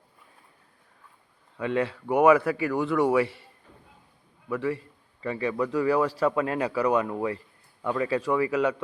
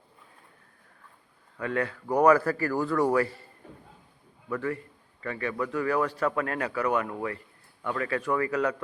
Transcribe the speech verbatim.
એટલે ગોવાળ થકી જ ઉજળું હોય બધું, કારણ કે બધું વ્યવસ્થાપન એને કરવાનું હોય. આપણે કંઈ ચોવીસ કલાક